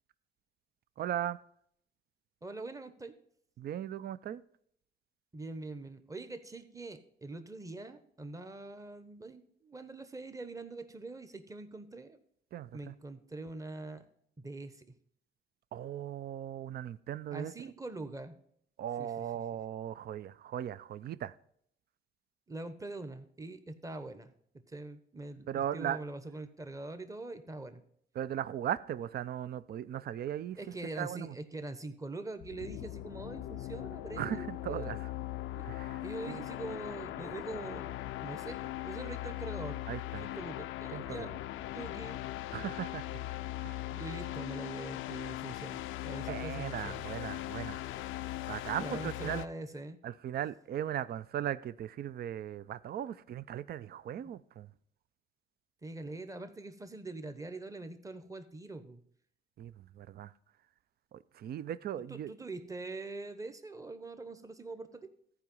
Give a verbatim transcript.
Hola, Hola, buena, ¿cómo estáis? bien, ¿y tú cómo estás? Bien, bien, bien. Oye, caché que el otro día andaba ahí jugando en la feria, mirando cachureo, y ¿sabes qué me encontré? ¿Qué Me encontraste? encontré una D S. Oh, una Nintendo A D S. cinco lucas. Sí, sí, sí, sí, sí. Oh, joya, joya, joyita. La compré de una y estaba buena. Este, me- el Pero tío me la la, pasó con el cargador y todo y estaba buena. pero te la jugaste, pues, o sea, no, no podí- no sabía ahí Es si es que que eran, estaba bueno, cin- pues. es que eran cinco lucas que le dije así como, ay, funciona, prende, En todo todo. caso. Y, y yo dije así como, me dio como, no sé, pusieron ahí está el cargador, Ahí está, cinco lucas. Y yo, ya, correcto. tuki. Y listo, me la llevé y funciona. La interfaz sí Buena, funciona. buena, buena. Bacán, porque al Funciona la final, D S, ¿eh? al final es una consola que te sirve para todo, pues si tienen caleta de juegos, pues. Tiene caleta, aparte que es fácil de piratear y todo, le metís todos los juegos al tiro, po. Sí, pues, verdad. Oy- Sí, de hecho, ¿Tú, tú, yo, tú tuviste D S o alguna otra consola así como portátil?